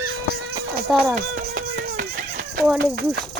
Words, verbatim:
তারা ও অনেক দুষ্ট।